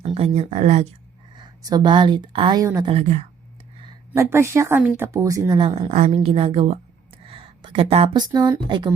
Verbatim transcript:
ang kanyang alaga. Subalit ayaw na talaga. Nagpasya kaming tapusin na lang ang aming ginagawa. Pagkatapos nun ay